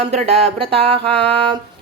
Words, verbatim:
दृढव्रताः